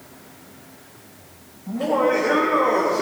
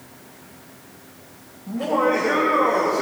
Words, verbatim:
My hello!